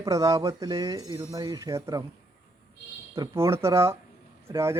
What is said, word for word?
പ്രതാപത്തിൽ ഇരുന്ന ഈ ക്ഷേത്രം തൃപ്പൂണിത്തുറ രാജ